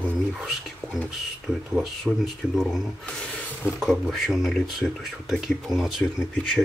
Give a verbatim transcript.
Мифовский комикс стоит у вас сотенки дорого, но тут как бы все на лице. То есть вот такие полноцветные печати.